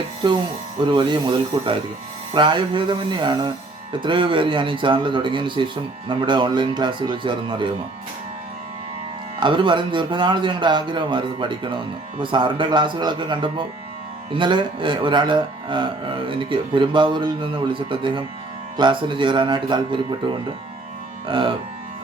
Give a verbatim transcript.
ഏറ്റവും ഒരു വലിയ മുതൽക്കൂട്ടായിരിക്കും. പ്രായഭേദമന്യാണ് എത്രയോ പേര് ഞാൻ ഈ ചാനൽ തുടങ്ങിയതിന് ശേഷം നമ്മുടെ ഓൺലൈൻ ക്ലാസ്സുകൾ ചേർന്നറിയാമോ? അവർ പറയുന്നത് ദീർഘനാളത്തെ ഞങ്ങളുടെ ആഗ്രഹമായിരുന്നു പഠിക്കണമെന്ന്. അപ്പോൾ സാറിൻ്റെ ക്ലാസ്സുകളൊക്കെ കണ്ടപ്പോൾ ഇന്നലെ ഒരാൾ എനിക്ക് പെരുമ്പാവൂരിൽ നിന്ന് വിളിച്ചിട്ട് അദ്ദേഹം ക്ലാസ്സിന് ചേരാനായിട്ട് താല്പര്യപ്പെട്ടുകൊണ്ട്